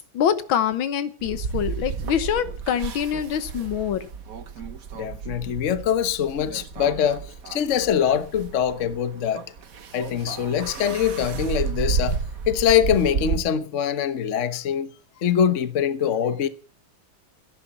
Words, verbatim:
both calming and peaceful. Like we should continue this more. Definitely. We have covered so much, but uh, still there's a lot to talk about that. I think so. Let's continue talking like this. Uh, it's like uh, making some fun and relaxing. We'll go deeper into hobby.